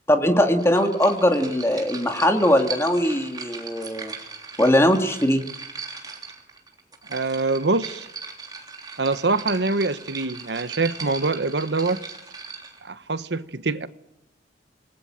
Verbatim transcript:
طب انت انت ناوي تأجر ال- المحل ولا ناوي ولا ناوي تشتريه؟ أه بص، انا صراحه ناوي اشتريه. يعني شايف موضوع الايجار دوت هصرف كتير